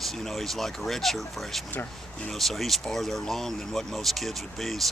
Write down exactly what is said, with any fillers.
You know, he's like a redshirt freshman. Sure. You know, so he's farther along than what most kids would be. So